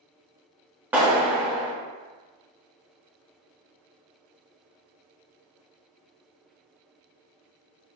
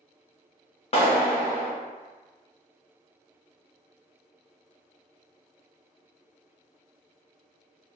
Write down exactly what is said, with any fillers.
(no speech)